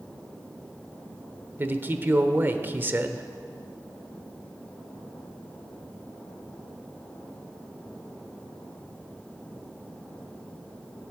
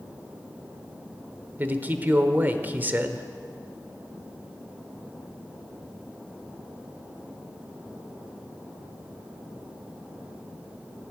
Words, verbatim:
Did he keep you awake? He said.